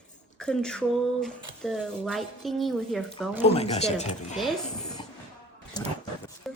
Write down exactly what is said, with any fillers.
control the light thingy with your phone oh my gosh, instead of heavy. This.